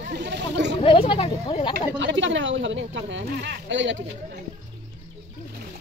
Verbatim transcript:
ওই সময় কাটবে আচ্ছা ঠিক আছে না ওই হবে না চাপ হ্যাঁ ওই ঠিক আছে